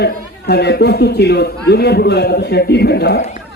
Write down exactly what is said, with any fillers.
তাহলে প্রস্তুত ছিল জুনিয়র ফুটবল একাদশের ডিফেন্ডার